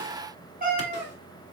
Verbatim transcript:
(no speech)